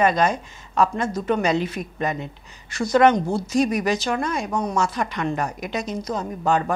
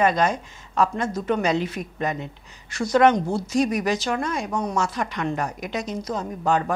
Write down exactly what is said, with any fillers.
জায়গায় আপনার দুটো ম্যালিফিক প্ল্যানেট, সুতরাং বুদ্ধি বিবেচনা এবং মাথা ঠান্ডা এটা কিন্তু আমি বারবার